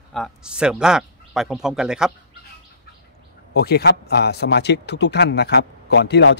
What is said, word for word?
เสริมรากไปพร้อมๆกันเลยครับโอเคครับสมาชิกทุกๆท่านนะครับก่อนที่เรา